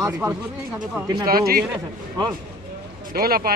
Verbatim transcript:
आस पास को नहीं खाने पा कितना जी और डोला